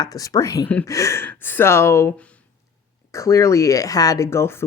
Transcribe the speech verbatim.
the spring. So clearly it had to go through